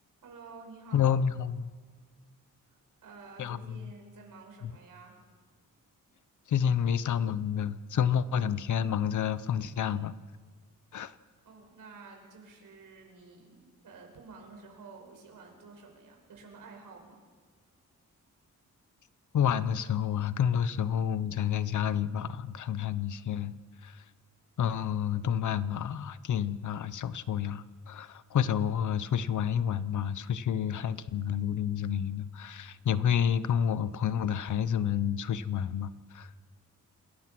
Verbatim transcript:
Hello，你 Hello，好，你好，呃，最你好，近在忙什嗯么呀？最近没啥忙的，周末两天忙着放假吧。哦，那就是你呃不忙的时候喜欢做什么呀？有什么爱好吗？不玩的时候啊，更多时候宅在家里吧，看看一些嗯、呃动漫啊、电影啊、小说呀，或者偶尔出去玩一玩吧，出去 hiking 啊、露营之类的，也会跟我朋友的孩子们出去玩吧。